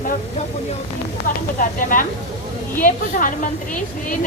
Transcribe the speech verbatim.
ma'am ये प्रधानमंत्री श्री